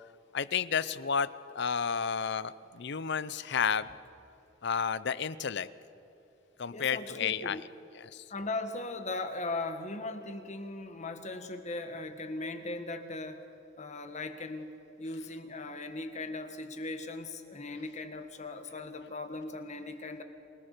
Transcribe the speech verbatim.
I think that's what uh, humans have, uh, the intellect Yes, compared to A I. absolutely. Yes. And also the uh, human thinking must and should uh, uh, can maintain that uh, uh, like in using uh, any kind of situations and any kind of so- solve the problems and any kind